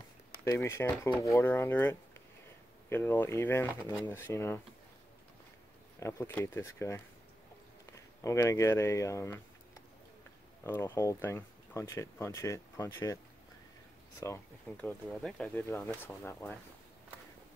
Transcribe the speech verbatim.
baby shampoo water under it, get it all even, and then this, you know, applicate this guy. I'm gonna get a um, a little hole thing, punch it, punch it, punch it, so it can go through. I think I did it on this one that way.